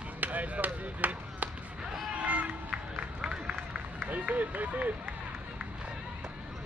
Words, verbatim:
Hey, it's not easy. Take it, take it.